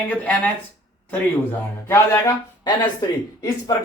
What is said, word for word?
तो N H three हो जाएगा। क्या हो जाएगा? N H three. इस प्रकार